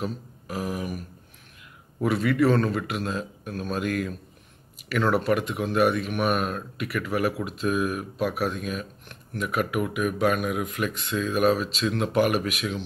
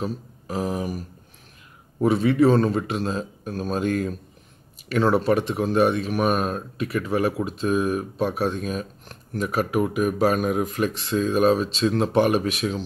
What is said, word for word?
ஒரு வீடியோ ஒன்று விட்டுருந்தேன். இந்த மாதிரி என்னோடய படத்துக்கு வந்து அதிகமாக டிக்கெட் விலை கொடுத்து பார்க்காதீங்க, இந்த கட் அவுட்டு, பேனரு, ஃப்ளெக்ஸு இதெல்லாம் வச்சு இந்த பால் அபிஷேகம்